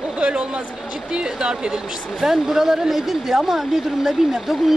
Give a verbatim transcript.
O böyle olmaz. Ciddi darp edilmişsiniz. Ben buralarım edildi ama ne durumda bilmiyorum.